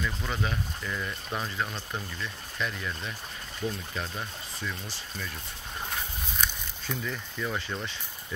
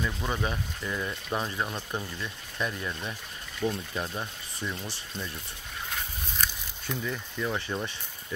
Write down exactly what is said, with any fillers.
Burada e, daha önce de anlattığım gibi her yerde bol miktarda suyumuz mevcut. Şimdi yavaş yavaş